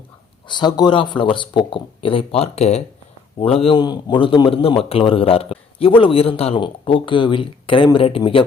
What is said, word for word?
சகோரா flowers பூக்கும். இதை பார்க்க உலகம் முழுதும் இருந்து மக்கள் வருகிறார்கள். இவ்வளவு இருந்தாலும் டோக்கியோவில் கிரைம் ரேட் மிக